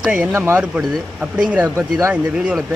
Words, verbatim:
என்ன மாறுபடுது அப்படிங்கிறத பற்றி தான் இந்த வீடியோவில்